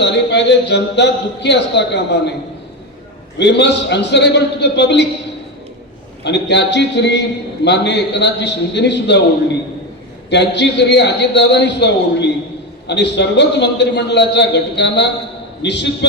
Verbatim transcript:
झाली पाहिजे. जनता दुःखी असता कामा नये. We must answerable to the public. आणि त्याचीच री मान्य एकनाथजी शिंदेनी सुद्धा ओढली, त्यांचीच री अजितदादांनी सुद्धा ओढली आणि सर्वच मंत्रिमंडळाच्या घटकांना निश्चितपणे